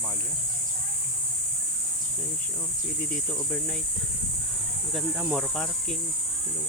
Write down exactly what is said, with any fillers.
Malya. Nice, oh, pwede dito overnight. Maganda, more parking.